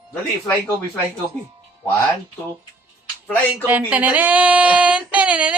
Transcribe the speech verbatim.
Dali, flying Kobe, flying Kobe. One, two. Flying Kobe. Ten, ten, ten, ten, ten.